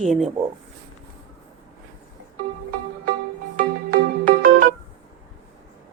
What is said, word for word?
দিয়ে নেব।